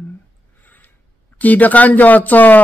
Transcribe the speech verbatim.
记得干叫做